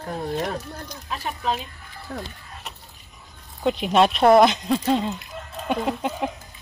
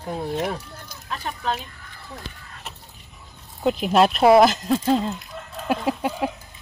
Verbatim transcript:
Ừ. Asap lagi. Kok cina cho.